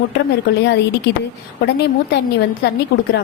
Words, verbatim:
முற்றம் இருக்கும் இல்லையா, அது இடிக்குது. உடனே மூத்த அண்ணி வந்து தண்ணி கொடுக்குறாங்க.